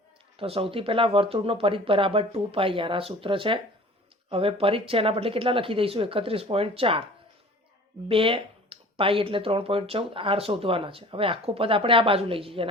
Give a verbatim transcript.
તો સૌથી પહેલાં વર્તુળનો પરિઘ બરાબર ટુ પાઈ આર આ સૂત્ર છે. હવે પરિઘ છે એના બદલે કેટલા લખી દઈશું? એકત્રીસ પોઈન્ટ ચાર. બે પાઈ એટલે ત્રણ પોઈન્ટ ચૌદ. આર શોધવાના છે. હવે આખું પદ આપણે આ બાજુ લઈ જઈએ.